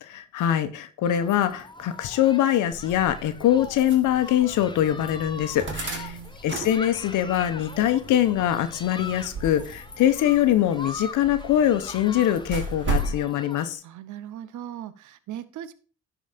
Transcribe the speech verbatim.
はい。これは確証バイアスやエコーチェンバー現象と呼ばれるんです。エスエヌエス では似た意見が集まりやすく、訂正よりも身近な声を信じる傾向が強まります。ああ、なるほど。ネット